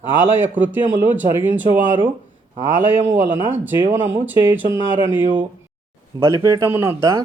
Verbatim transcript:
ఆలయ కృత్యములు జరిగించువారు ఆలయము వలన జీవనము చేయుచున్నారనియు బలిపీఠమునొద్ద